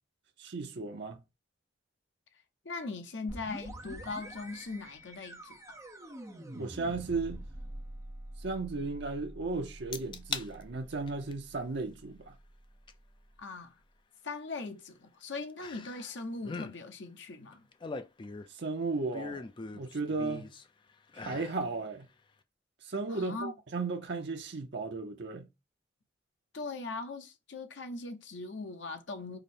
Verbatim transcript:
系所吗？那你现在读高中是哪一个类组啊？我现在是这样子，应该是我有学一点自然，那这样应该是三类组吧？啊，三类组，所以那你对生物特别有兴趣吗？ I like beer. 生物哦，Beer and 我 boobs, 觉得 bees. 还好哎。生物的话，好像都看一些细胞，对不对？对呀、或是就是看一些植物啊、动物